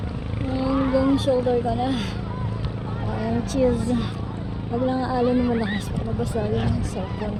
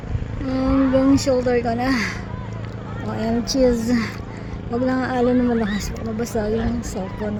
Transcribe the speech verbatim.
Hanggang shoulder ko na. O M Gs. Huwag lang alon na malakas. Mabasa yung cellphone.